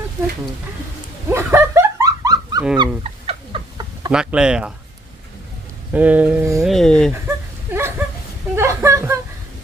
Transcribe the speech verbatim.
อืมนักเลยอ่ะเอ้ย